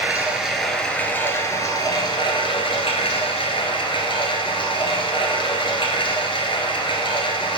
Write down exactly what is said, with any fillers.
(no speech)